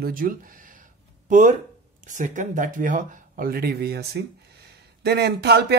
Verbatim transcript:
kilojoule per second that we have already we have seen. Then enthalpy